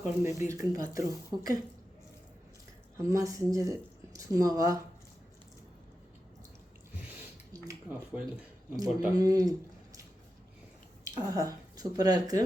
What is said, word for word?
குழம்பு எப்படி இருக்குன்னு பார்த்துருவோம். ஓகே, அம்மா செஞ்சது சும்மாவா ஆஹா சூப்பராக இருக்குது.